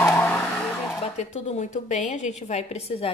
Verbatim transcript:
Para bater tudo muito bem, a gente vai precisar